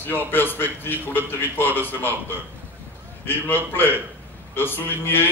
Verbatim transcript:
Si en perspective pour le territoire de Saint-Martin. Il me plaît de souligner